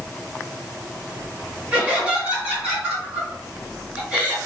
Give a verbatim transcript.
(no speech)